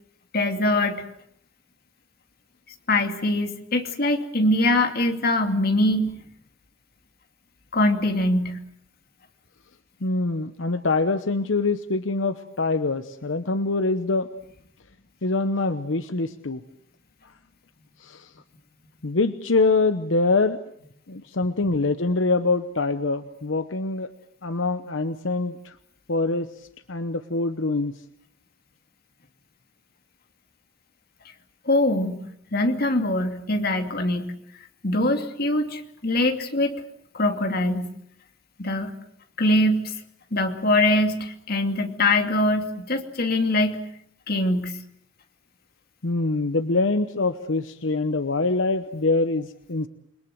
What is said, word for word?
desert, spices. It's like India is a mini continent. Hmm. And the tiger sanctuary, speaking of tigers, Ranthambore is the is on my wish list too. Which uh, there something legendary about tiger walking among ancient forest and the fort ruins. Oh, Ranthambore is iconic. Those huge lakes with crocodiles, the cliffs, the forest, and the tigers just chilling like kings. Hmm, the blends of history and the wildlife there is